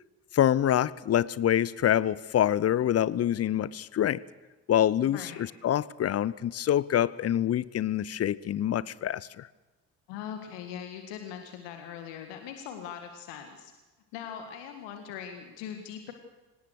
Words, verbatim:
Firm rock lets waves travel farther without losing much strength, while loose or Right. soft ground can soak up and weaken the shaking much faster. Okay, yeah, you did mention that earlier. That makes a lot of sense. Now, I am wondering, do deeper